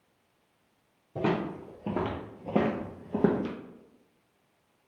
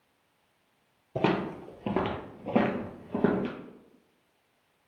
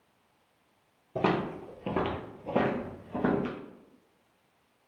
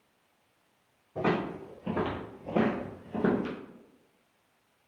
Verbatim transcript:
(no speech)